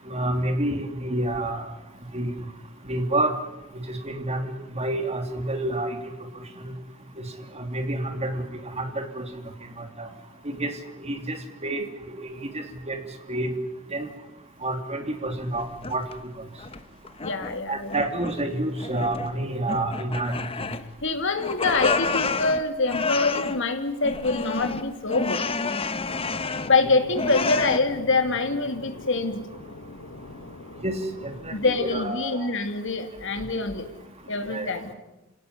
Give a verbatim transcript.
uh, maybe the uh, the the work which has been done by a single uh, I T professional is uh, maybe hundred rupee, hundred percent okay, but uh, he gets he just paid he just gets paid ten or twenty percent of what he works. Yeah, yeah, yeah. That was a huge uh, money uh, in our country. Even the I T people's employees' mindset will not be so good. By getting pressurized, their mind will be changed. Yes, They definitely. will Uh, be in angry, angry only every yeah, time.